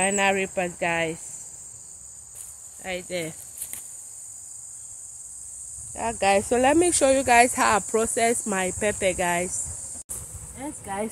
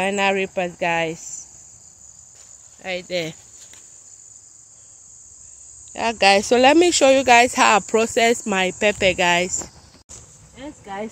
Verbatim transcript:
Ay, naripad guys. Right there. Yeah guys, so let me show you guys how I process my pepper guys. Yes guys,